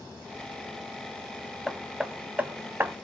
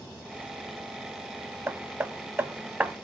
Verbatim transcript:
(no speech)